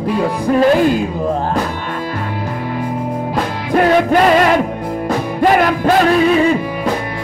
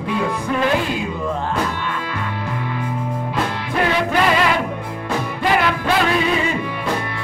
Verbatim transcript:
be a slave to your plan that I'm bullied